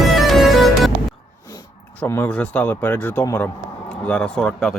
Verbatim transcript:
Що, ми вже стали перед Житомиром. Зараз сорок п'ята